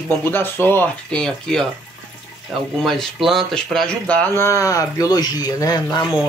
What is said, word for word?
bambu da sorte, tenho aqui ó, algumas plantas para ajudar na biologia, né, na amônia.